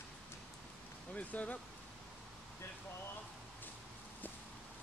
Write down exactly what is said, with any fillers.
Let me set it up. Did it fall off?